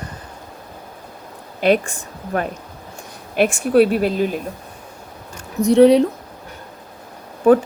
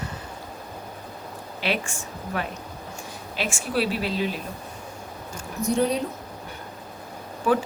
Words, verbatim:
x Y, x की कोई भी वैल्यू ले लो, ज़ीरो ले लूँ, पुट